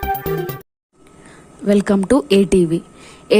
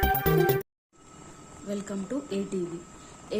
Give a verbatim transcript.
Welcome to ATV.